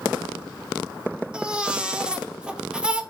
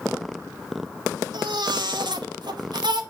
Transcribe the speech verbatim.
(no speech)